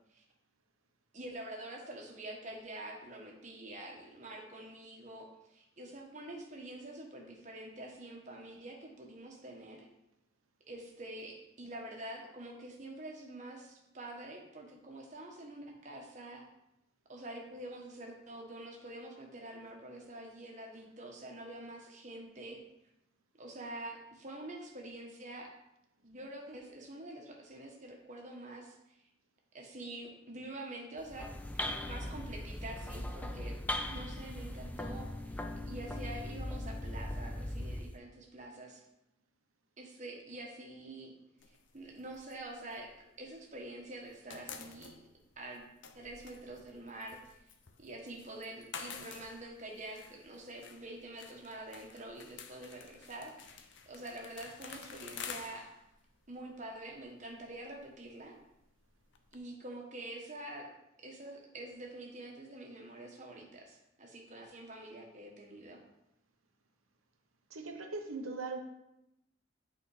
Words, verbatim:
Y el labrador hasta lo subía al kayak, lo metía al mar conmigo. Y o sea, fue una experiencia súper diferente así en familia que pudimos tener. Este, y la verdad, como que siempre es más padre, porque como estábamos en una casa, o sea, ahí podíamos hacer todo, nos podíamos meter al mar porque estaba allí heladito, o sea, no había más gente. O sea, fue una experiencia, yo creo que es, es una de las vacaciones que recuerdo más así vivamente, o sea, más completita, así, porque, no sé, me encantó. Y así íbamos a plazas, así, de diferentes plazas. Este, y así, no sé, o sea, esa experiencia de estar así a tres metros del mar y así poder ir remando en kayak, no sé, veinte metros más adentro y después regresar. O sea, la verdad fue una experiencia muy padre, me encantaría repetirla. Y como que esa, esa es definitivamente es de mis memorias favoritas, así, así en familia que he tenido. Sí, yo creo que sin duda